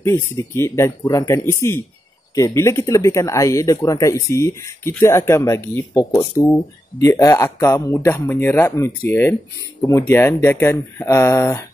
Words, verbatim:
lebih sedikit dan kurangkan isi. Okey, bila kita lebihkan air dan kurangkan isi, kita akan bagi pokok tu dia uh, akan mudah menyerap nutrien. Kemudian dia akan uh,